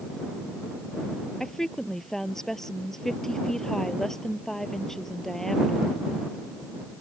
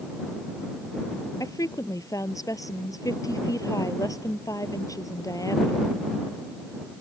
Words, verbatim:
I frequently found specimens fifty feet high less than five inches in diameter.